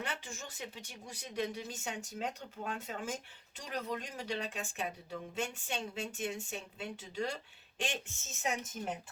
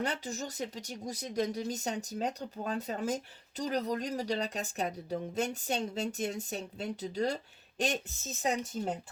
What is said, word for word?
On a toujours ces petits goussets d'un demi-centimètre pour enfermer tout le volume de la cascade. Donc vingt-cinq, vingt et un virgule cinq, vingt-deux et six centimètres.